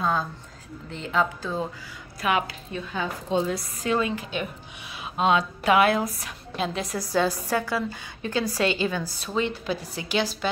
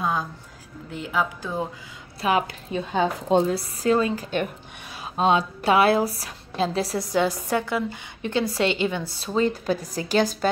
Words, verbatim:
uh, the up to top you have all this ceiling uh, tiles, and this is a second, you can say even suite, but it's a guest bedroom.